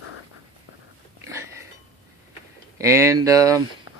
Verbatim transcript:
And um,